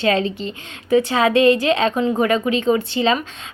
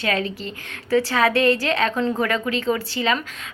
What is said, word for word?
আর কি। তো ছাদে এই যে এখন ঘোরাঘুরি করছিলাম